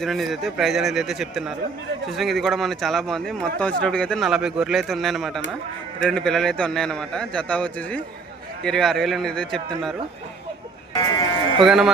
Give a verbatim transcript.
అనేది అయితే ప్రైజ్ అనేది అయితే చెప్తున్నారు. చూసాం ఇది కూడా మనకి చాలా బాగుంది. మొత్తం వచ్చేటప్పటికి అయితే నలభై గొర్రెలు అయితే ఉన్నాయన్నమాట అన్న. రెండు పిల్లలు అయితే ఉన్నాయన్నమాట. జత వచ్చేసి ఇరవై ఆరు వేలు అనేది చెప్తున్నారు. ఓకేనా.